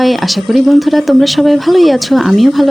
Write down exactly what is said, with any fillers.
আশা করি বন্ধুরা তোমরা সবাই ভালোই আছো, আমিও ভালো